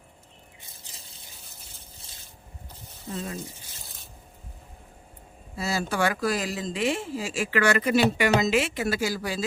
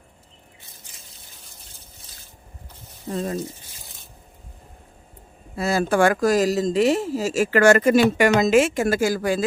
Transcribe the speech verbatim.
అంతవరకు వెళ్ళింది, ఇక్కడి వరకు నింపామండి, కిందకి వెళ్ళిపోయింది.